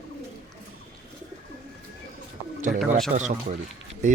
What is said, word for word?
চলো একটা শক করে দিই।